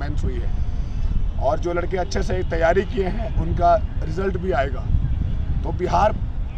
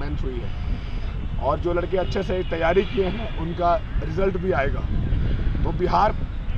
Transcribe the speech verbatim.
Mains हुई है और जो लड़के अच्छे से तैयारी किए हैं उनका रिजल्ट भी आएगा। तो बिहार